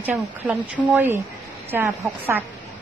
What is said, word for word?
Chẳng khăn ngôi chà học sạch